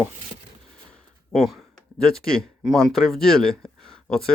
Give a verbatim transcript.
О, дядьки, мантри в ділі. Оце